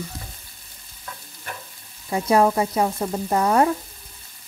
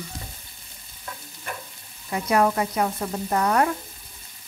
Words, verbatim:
Kacau-kacau sebentar.